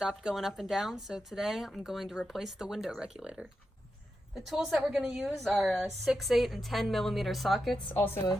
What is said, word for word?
stopped going up and down, so today I'm going to replace the window regulator. The tools that we're going to use are uh, six, eight, and ten millimeter sockets, also